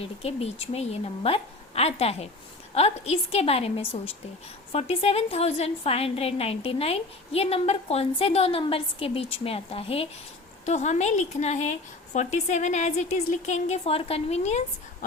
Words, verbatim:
के बीच में ये नंबर आता है। अब इसके बारे में सोचते हैं, forty seven thousand five hundred ninety nine ये नंबर कौन से दो नंबर्स के बीच में आता है? तो हमें लिखना है forty seven as it is लिखेंगे फॉर कन्वीनियंस